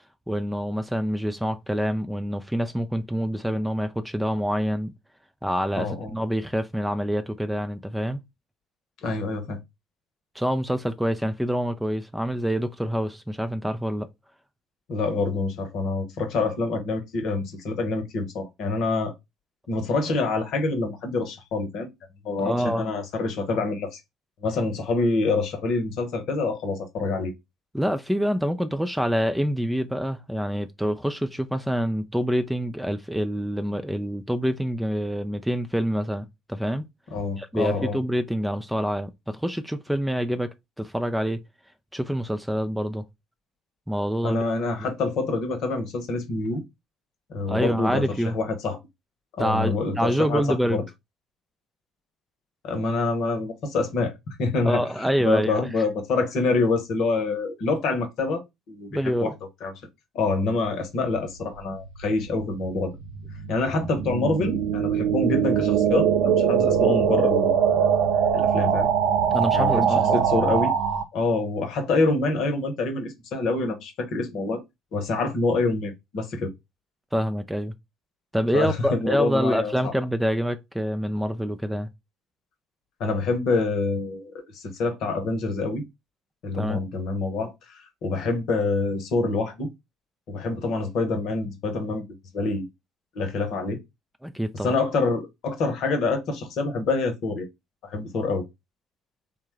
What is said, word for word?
وانه مثلا مش بيسمعوا الكلام، وانه في ناس ممكن تموت بسبب ان هو ما ياخدش دواء معين، على اه اساس ان اه. هو بيخاف من العمليات وكده، يعني انت فاهم. ايوه ايوه فاهم. بس هو مسلسل كويس يعني، في دراما كويس، عامل زي دكتور هاوس، مش عارف انت عارفه ولا لا. لا برضه مش عارف، انا ما بتفرجش على افلام اجنبي كتير، آه، مسلسلات اجنبي كتير بصراحه يعني. انا ما بتفرجش غير على حاجه غير لما حد يرشحها لي، فاهم يعني، ما بعرفش ان اه انا اسرش واتابع من نفسي. مثلا صحابي رشحوا لي المسلسل كذا، لا خلاص اتفرج عليه. لا، في بقى انت ممكن تخش على ام دي بي بقى، يعني تخش وتشوف مثلا توب ريتنج الف ال- التوب ريتنج ميتين فيلم مثلا، انت فاهم. اه اه بيبقى في اه. توب ريتنج على مستوى العالم، فتخش تشوف فيلم يعجبك تتفرج عليه، تشوف المسلسلات برضه، الموضوع ده انا انا بي- حتى الفتره دي بتابع مسلسل اسمه يو، آه، ايوه برضه ده عارف ترشيح يو، واحد صاحبي. اه بتاع ما بتاع جو ترشيح واحد صاحبي جولدبرج. برضه. ما انا ما بحفظ اسماء انا اه ب- ايوه ايوه ب- ب- بتفرج سيناريو بس، اللي هو اللي هو بتاع المكتبه وبيحب ايوه. واحده وبتاع مش عارف. اه انما اسماء لا، الصراحه انا مخيش قوي في الموضوع ده. يعني انا حتى بتوع مارفل انا بحبهم جدا كشخصيات، انا مش حافظ اسمائهم بره الافلام، فاهم. انا مش يعني حافظ بحب اسمائهم شخصيه برضه. ثور قوي. اه وحتى ايرون مان، ايرون مان تقريبا اسمه سهل قوي، انا مش فاكر اسمه والله، بس عارف ان هو ايرون مان بس كده. فاهمك ايوه. طب ايه افضل ايه فالموضوع ده افضل معايا افلام صعب. كانت بتعجبك من مارفل وكده يعني؟ انا بحب آه، السلسله بتاع افنجرز قوي، اللي هم تمام. مجمعين مع بعض. وبحب آه، ثور لوحده. وبحب طبعا سبايدر مان، سبايدر مان بالنسبه لي لا خلاف عليه. اكيد بس طبعا. انا اكتر اكتر حاجه، ده اكتر شخصيه بحبها هي ثور يعني. بحب ثور قوي.